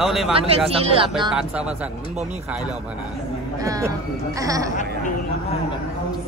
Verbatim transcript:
เขาในวันมันก็สมมติไปตัดซาวัสันมันบ่มีขายแล้วพะนะ